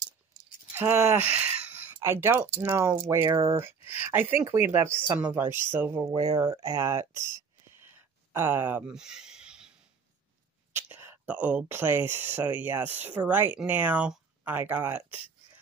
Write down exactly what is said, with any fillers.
Uh, I don't know where. I think we left some of our silverware at um, the old place. So yes, for right now, I got